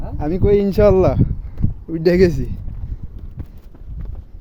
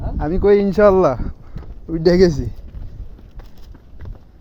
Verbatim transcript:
আমি কই ইনশাআল্লাহ উঠে গেছি।